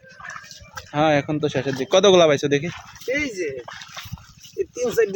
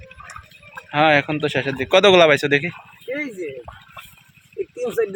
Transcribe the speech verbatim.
হ্যাঁ এখন তো শেষের দিক। কতগুলা পাইছো দেখি? এই যে